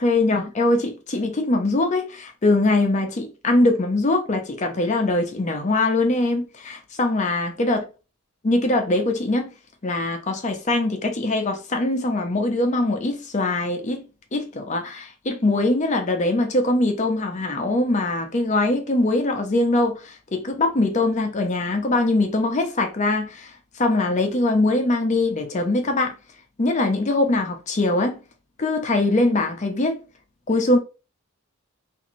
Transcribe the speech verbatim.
Phê nhỉ? Eo ơi, chị chị bị thích mắm ruốc ấy. Từ ngày mà chị ăn được mắm ruốc là chị cảm thấy là đời chị nở hoa luôn ấy em. Xong là cái đợt như cái đợt đấy của chị nhá, là có xoài xanh thì các chị hay gọt sẵn, xong là mỗi đứa mang một ít xoài, ít ít kiểu à, ít muối, nhất là đợt đấy mà chưa có mì tôm hảo hảo mà cái gói cái muối lọ riêng đâu, thì cứ bóc mì tôm ra, ở nhà có bao nhiêu mì tôm bóc hết sạch ra, xong là lấy cái gói muối đấy mang đi để chấm với các bạn. Nhất là những cái hôm nào học chiều ấy, cứ thầy lên bảng thầy viết cúi xuống